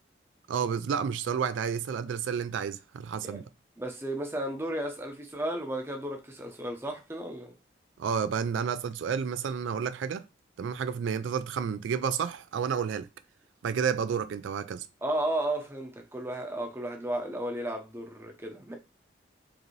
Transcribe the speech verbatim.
اه بس لا مش سؤال واحد، عادي اسال قد الرساله اللي انت عايزها على حسب بقى. بس مثلا دوري اسال فيه سؤال وبعد كده دورك تسال سؤال، صح كده ولا؟ اه يبقى انا اسال سؤال مثلا، انا اقول لك حاجه، تمام، حاجه في دماغي، انت تفضل تخمن تجيبها صح او انا اقولها لك، بعد كده يبقى دورك انت وهكذا. اه اه اه فهمتك، كل واحد اه كل واحد له- الاول يلعب دور كده.